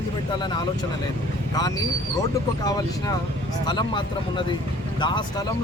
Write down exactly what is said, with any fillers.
పెట్టాలనే ఆలోచన లేదు, కానీ రోడ్డుకు కావలసిన స్థలం మాత్రం ఉన్నది. ఆ స్థలం